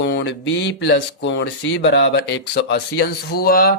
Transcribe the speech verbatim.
कोण B plus कोण सी बराबर एक सौ अस्सी अंश हुआ।